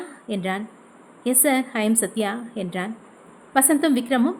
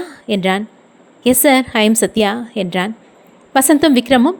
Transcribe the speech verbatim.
என்றான். Yes sir, I am Sathya என்றான். வசந்தும் விக்ரமும்